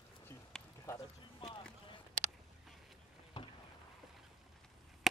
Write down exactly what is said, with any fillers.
Got it.